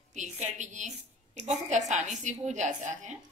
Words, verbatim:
पील कर लीजिए। ये बहुत आसानी से हो जाता है।